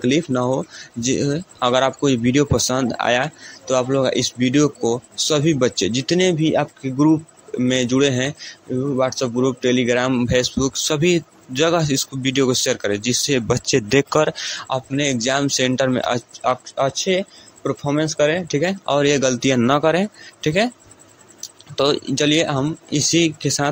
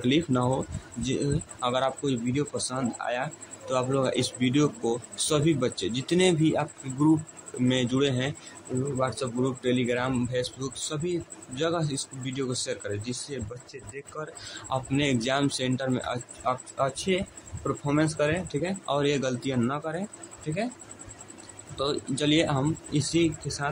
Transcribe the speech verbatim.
तकलीफ ना हो। जी अगर आपको ये वीडियो पसंद आया तो आप लोग इस वीडियो को सभी बच्चे जितने भी आपके ग्रुप में जुड़े हैं, व्हाट्सएप ग्रुप, टेलीग्राम, फेसबुक, सभी जगह इसको वीडियो को शेयर करें, जिससे बच्चे देखकर अपने एग्ज़ाम सेंटर में अच्छे परफॉर्मेंस करें। ठीक है, और ये गलतियां ना करें। ठीक है, तो चलिए हम इसी के साथ